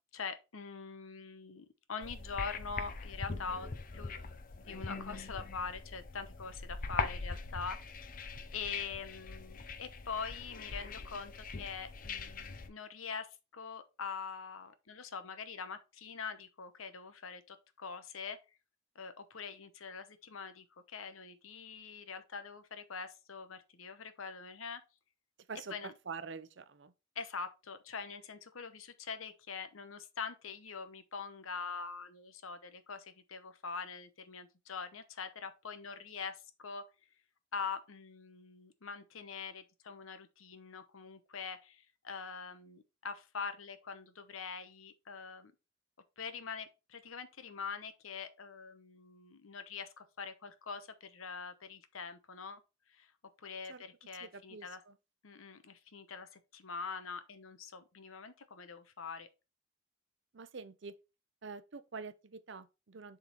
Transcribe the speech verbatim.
ceh, mhmm, ogni giorno in realtà ho più di una cosa da fare, ceh tante cose da fare in realtà, ehm, e poi mi rendo conto che, mhmm, non riesco a non lo so, magari la mattina dico: "Okay, devo fare tot cose", uhm, oppure inizio della settimana dico: "Okay, lunedì in realtà devo fare questo, martedì devo fare quello", Ti fai e poi non sopraffare, diciamo. Esatto, cioè nel senso quello che succede è che nonostante io mi ponga, non lo so, delle cose che devo fare determinati giorni, eccetera, poi non riesco a, mhmm, mantenere diciamo una routine o comunque, uhm, a farle quando dovrei, uhm, oppure rimane praticamente rimane che, uhm, non riesco a fare qualcosa per per il tempo, no, oppure Certo che sì, perché è finita la s capisco. mh-mh, è finita la settimana e non so minimamente come devo fare. Ma senti, ehm, tu quali attività duran